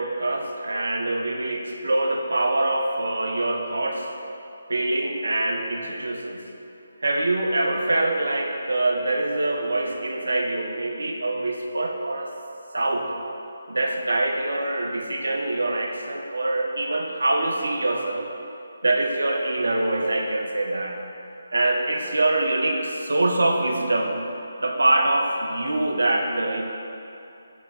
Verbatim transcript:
podcast, and we will explore the power of uh, your thoughts, feeling, and institutions. Have you ever felt like uh, there is a voice inside you, maybe a whisper or a sound that's guide your decision, your action, or even how you see yourself? That is your inner voice, I can say that. And it's your unique source of wisdom, the part of you that uh,